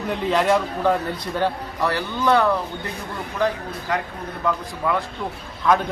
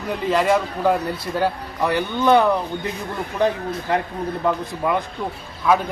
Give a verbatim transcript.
ನಲ್ಲಿ ಯಾರ್ಯಾರು ಕೂಡ ನೆಲೆಸಿದ್ದಾರೆ ಆ ಎಲ್ಲ ಉದ್ಯೋಗಿಗಳು ಕೂಡ ಈ ಒಂದು ಕಾರ್ಯಕ್ರಮದಲ್ಲಿ ಭಾಗವಹಿಸಿ ಬಹಳಷ್ಟು ಹಾಡುಗಳು